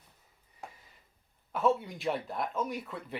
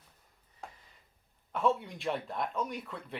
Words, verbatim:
I hope you enjoyed that. Only a quick video.